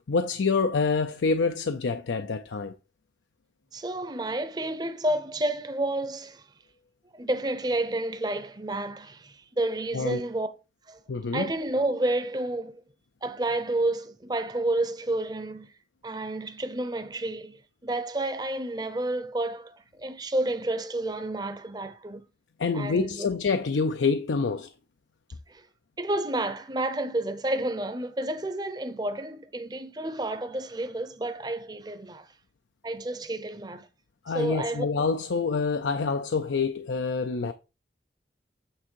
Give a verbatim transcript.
What's your uh, favorite subject at that time? So my favorite subject was definitely I didn't like math. The reason was I Mm-hmm. didn't know where to apply those Pythagoras theorem and trigonometry. That's why I never got showed interest to learn math that too. And which And subject you hate the most? it was math, math and physics. I don't know. I mean, physics is an important integral part of the syllabus, but I hated math. I just hated math. Ah, So I yes, was I also uh, I also hate uh, math.